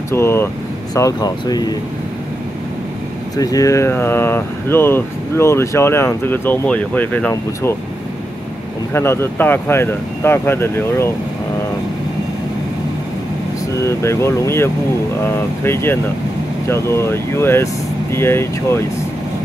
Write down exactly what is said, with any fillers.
做烧烤，所以这些呃肉肉的销量这个周末也会非常不错。我们看到这大块的大块的牛肉，呃，是美国农业部呃推荐的，叫做 U S D A Choice。